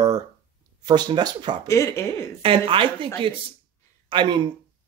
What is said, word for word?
first investment property. It is. And, and I so think exciting. it's, I mean,